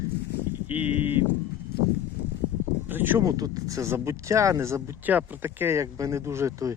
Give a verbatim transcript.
І при чому тут це забуття, незабуття, про таке якби не дуже той.